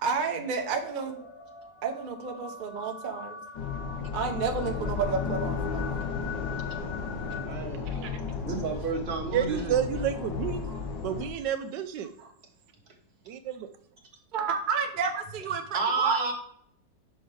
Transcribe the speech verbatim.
I ne- I've been on I've been on Clubhouse for a long time. I ain't never linked with nobody on Clubhouse. This is my first time. Yeah, you said you linked with me, but we ain't never done shit. We ain't never. I never see you in person. Uh,